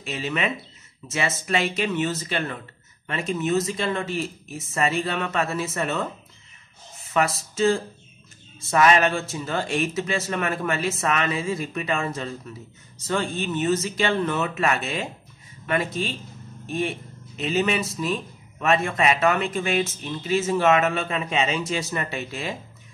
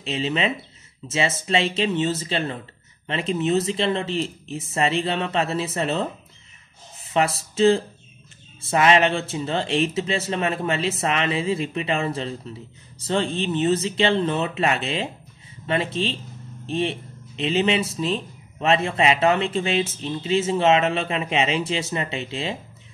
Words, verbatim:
element just like a musical note. మనకి musical note ఈ సరిగమ పదనిసలో first సా ఎలాగొచ్చిందో eighth ప్లేస్లో మనకి మళ్ళీ సా అనేది రిపీట్ అవ్వడం జరుగుతుంది. సో ఈ మ్యూజికల్ నోట్ లాగే మనకి ఈ ఎలిమెంట్స్ని వాటి యొక్క అటామిక్ వెయిట్స్ ఇంక్రీజింగ్ ఆర్డర్లో కనుక అరేంజ్ చేసినట్టయితే